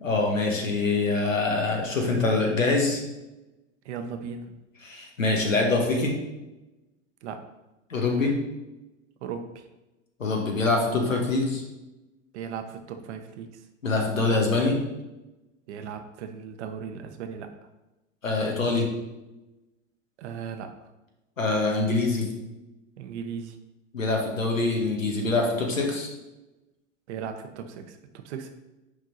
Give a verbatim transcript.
اه ماشي. آه، شوف انت جاهز. يلا بينا. ماشي، اللعيب ده افريقي؟ لا. اوروبي؟ أوروبي. اوروبي بيلعب في التوب فايف ليجز؟ بيلعب في التوب فايف ليجز. بيلعب في الدوري الاسباني؟ بيلعب في الدوري الأسباني. لا. آه، ايطالي؟ آه لا. آه، انجليزي؟ إنجليزي. بيلعب في الدوري الانجليزي، بيلعب في التوب ستة؟ بيلعب في التوب ستة. التوب ستة.